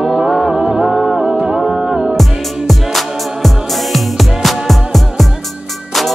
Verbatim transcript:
(no speech)